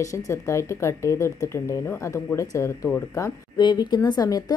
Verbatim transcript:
ശേഷം ചെറുതായിട്ട് കട്ട് ചെയ്തെടുത്തിട്ടുണ്ടേനു അതും കൂടെ ചേർത്ത് കൊടുക്കാം. വേവിക്കുന്ന സമയത്ത്